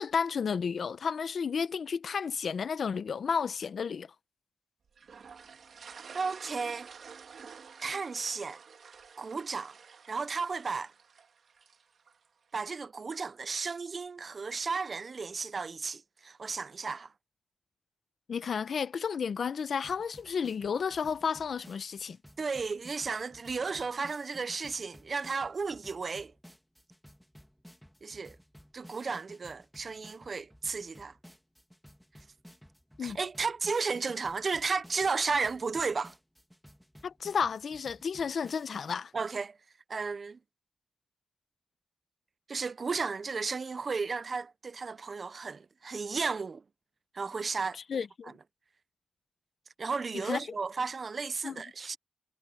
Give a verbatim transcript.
单纯的旅游，他们是约定去探险的那种旅游，冒险的旅游。OK， 探险，鼓掌，然后他会把把这个鼓掌的声音和杀人联系到一起。我想一下哈，你可能可以重点关注在他们是不是旅游的时候发生了什么事情。对，你就想着旅游的时候发生的这个事情，让他误以为就是就鼓掌这个声音会刺激他。哎、嗯，他精神正常，就是他知道杀人不对吧？他知道精神精神是很正常的。OK， 嗯，就是鼓掌这个声音会让他对他的朋友很很厌恶，然后会杀他们。然后旅游的时候发生了类似的事，